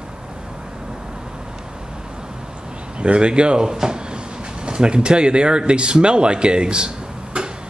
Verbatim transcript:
There they go. And I can tell you, they are they smell like eggs.